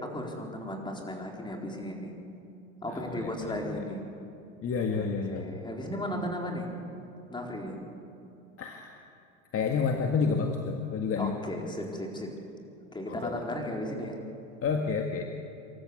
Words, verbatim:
aku harus nonton One Punch Man lagi nih habis ini nih. Aku pengen rewatch lagi ini. Iya iya iya. Habis ini mau nonton apa nih? Nafri. Kayaknya One Punch Man juga bagus tuh. Juga. Oke, okay, sip sip sip. Oke, okay, kita nonton bareng ya habis ini ya. Oke okay, oke. Okay.